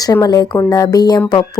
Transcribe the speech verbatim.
శ్రమ లేకుండా బియ్యం పప్పు